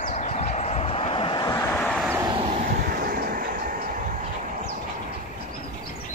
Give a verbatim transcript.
(no speech)